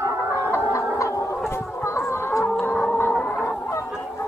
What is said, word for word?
(no speech)